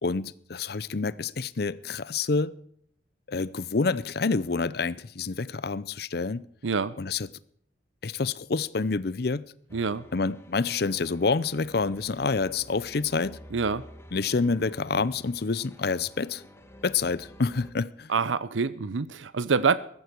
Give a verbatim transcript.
Und das habe ich gemerkt, ist echt 'ne krasse, äh, Gewohnheit 'ne kleine Gewohnheit eigentlich, diesen Wecker abends zu stellen. Ja. Und das hat echt was Großes bei mir bewirkt. Ja. Wenn man manche stellen sich ja so morgens 'n Wecker und wissen: „Ah ja, jetzt ist Aufstehzeit.“ Ja. Und ich stelle mir 'n Wecker abends, um zu wissen: „Ah, jetzt Bett Bettzeit.“ Aha, okay, mhm. Also, der bleibt